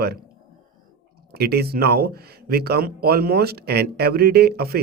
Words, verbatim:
It is now become almost an everyday affair.